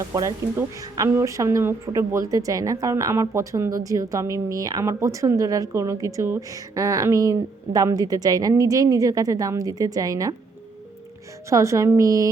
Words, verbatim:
করার, কিন্তু আমি ওর সামনে মুখ ফুটে বলতে চাই না, কারণ আমার পছন্দ, যেহেতু আমি মেয়ে, আমার পছন্দের আর কোনো কিছু আমি দাম দিতে চাই না, নিজেই নিজের কাছে দাম দিতে চাই না। সবসময় মেয়ে